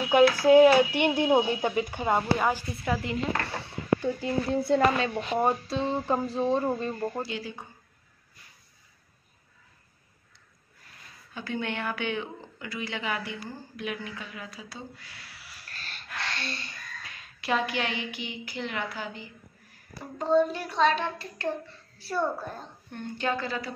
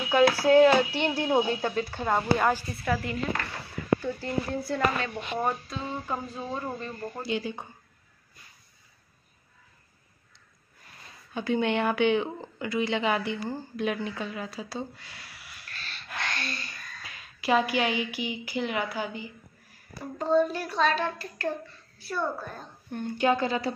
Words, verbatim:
कल से तीन दिन हो गई तबीयत ख़राब हुई, आज तीसरा दिन है। तो तीन दिन से ना मैं बहुत कमज़ोर हो गई हूँ, बहुत। ये देखो अभी मैं यहाँ पे रुई लगा दी हूँ, ब्लड निकल रहा था तो क्या किया, ये कि खेल रहा था, अभी बॉल निकाला तो सो गया। क्या कर रहा था?